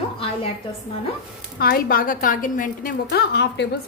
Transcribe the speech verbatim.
Oil add చేస్తున్నాను. Oil బాగా కాగిన వెంటనే ఒక హాఫ్ టేబుల్